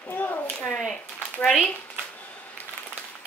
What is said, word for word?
Alright, ready?